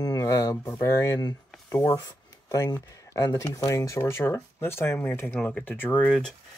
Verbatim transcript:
uh, barbarian dwarf thing, and the tiefling sorcerer. This time we are taking a look at the druid